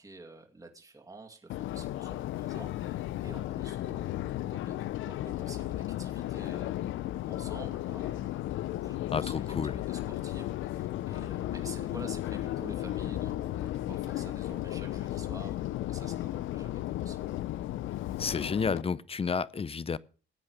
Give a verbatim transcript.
expliquer, heu, la différence, le fait que c'est dans un même genre et en plus, heu, dans cette activité, heu, ensemble, on Ah, peut se trop cool. retrouver des sportifs, mais c'est voilà, c'est prévu pour les familles, donc on peut pouvoir faire ça désormais chaque jeudi soir et ça, c'est un point que j'avais commencé. C'est génial, donc tu n'as évidemment